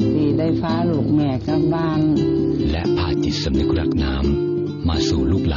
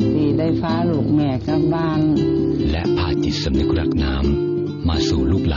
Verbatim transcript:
ที่ได้พาลูกแม่กลับบ้านและพาจิตสำนึกรักน้ำมาสู่ลูกหล